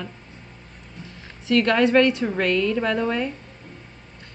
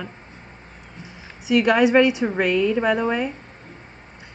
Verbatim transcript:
So you guys ready to raid, by the way?